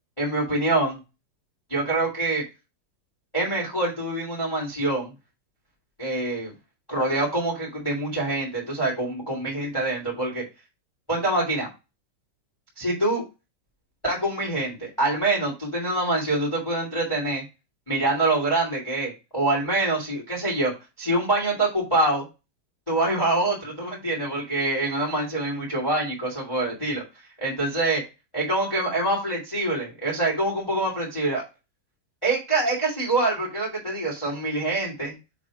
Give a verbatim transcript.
En mi opinión, yo creo que es mejor tú vivir en una mansión eh, rodeado como que de mucha gente, tú sabes, con, con mil gente adentro, porque ponte a máquina, si tú estás con mil gente, al menos tú tienes una mansión, tú te puedes entretener mirando lo grande que es, o al menos, si, qué sé yo, si un baño está ocupado, tú vas y vas a otro, ¿tú me entiendes? Porque en una mansión hay mucho baño y cosas por el estilo. Entonces, es como que es más flexible, o sea, es como que un poco más flexible. Es, ca- es casi igual, porque es lo que te digo, son mil gente.